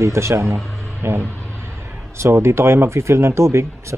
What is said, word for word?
Dito siya, no? Ayan. So, dito kayo mag-fill ng tubig sa